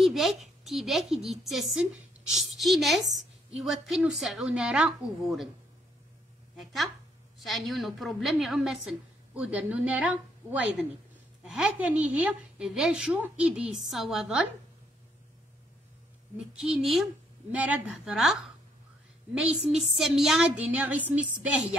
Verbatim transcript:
تيدك تيدك دي تسن تشتكيناس يوكن وسعونارا وفورن هكا سانيونو بروبلم يعمسن ودرنو نارا وايضني هاتني هي ذا شو إدي الصواظل نكيني مراد هضراخ ما يسمي السمية دينا غيسمي السباهية